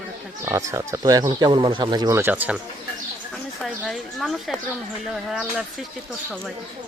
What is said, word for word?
আচ্ছা আচ্ছা, তো এখন কেমন মানুষ আপনার জীবনে চাচ্ছেন? আমি চাই ভাই মানুষ একরকম হইলে হয়, আল্লাহর সৃষ্টি তো সবাই।